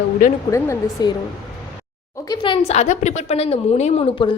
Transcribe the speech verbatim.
உடனுக்குடன் வந்து சேரும். ஓகே ஃப்ரெண்ட்ஸ், அதை ப்ரிப்பேர் பண்ண இந்த மூணே மூணு பொருள்